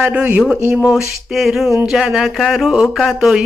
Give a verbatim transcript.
ある酔いもしてるんじゃなかろうかという